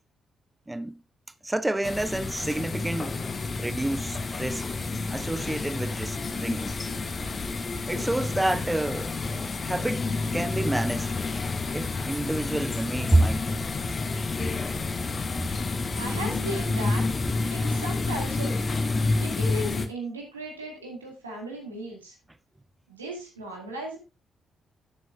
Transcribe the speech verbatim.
And such awareness and significant reduce risk associated with this drinking. It shows that uh, habit can be managed if individuals remain mindful. I have seen that in some cultures, cooking is integrated into family meals. This normalizes